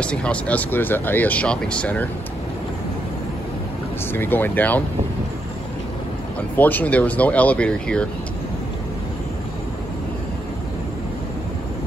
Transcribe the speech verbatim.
Westinghouse escalators at Aiea Shopping Center. This is gonna be going down. Unfortunately, there was no elevator here.